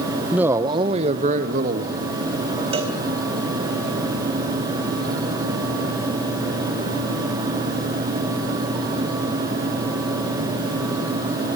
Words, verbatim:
No, only a very little one.